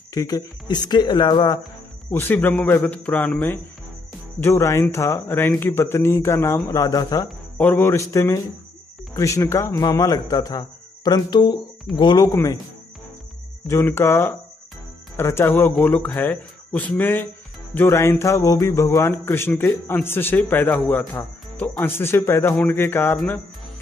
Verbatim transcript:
ठीक है। इसके अलावा उसी ब्रह्मवैवर्त पुराण में जो रायन था, रायन की पत्नी का नाम राधा था और वो रिश्ते में कृष्ण का मामा लगता था, परंतु गोलोक में जो उनका रचा हुआ गोलोक है उसमें जो रायन था वो भी भगवान कृष्ण के अंश से पैदा हुआ था। तो अंश से पैदा होने के कारण